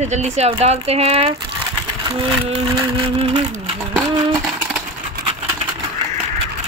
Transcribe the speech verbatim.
जल्दी से अब डालते हैं।